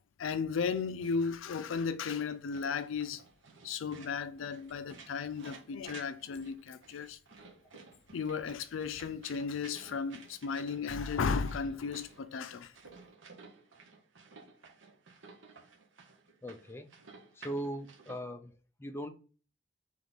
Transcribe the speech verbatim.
And when you open the camera, the lag is so bad that by the time the picture actually captures, your expression changes from smiling angel to confused potato. Okay. So um, you don't